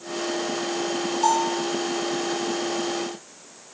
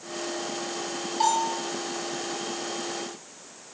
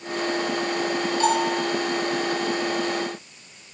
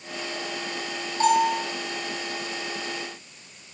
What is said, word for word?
(no speech)